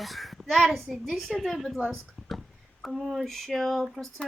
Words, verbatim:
Зараз іди сюди, будь ласка. Тому що просто